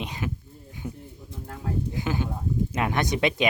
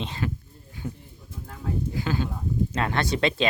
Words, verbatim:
นั่นเขาสิไปแจก